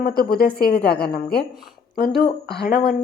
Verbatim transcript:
ಮತ್ತು ಬುಧ ಸೇರಿದಾಗ ನಮಗೆ ಒಂದು ಹಣವನ್ನು